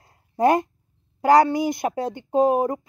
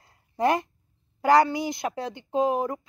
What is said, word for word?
né? Para mim, chapéu de couro,